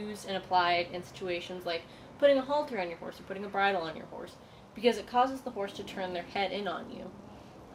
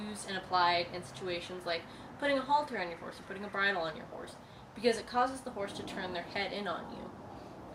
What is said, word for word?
used and applied in situations like putting a halter on your horse or putting a bridle on your horse, because it causes the horse to turn their head in on you.